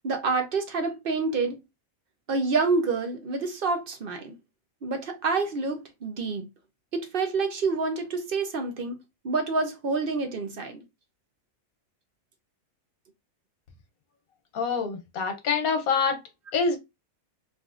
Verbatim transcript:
The artist had a painted a young girl with a soft smile, but her eyes looked deep. It felt like she wanted to say something but was holding it inside. Oh, that kind of art is